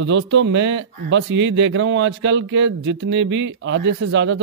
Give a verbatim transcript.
तो दोस्तों मैं बस यही देख रहा हूँ आजकल के जितने भी आधे से ज्यादा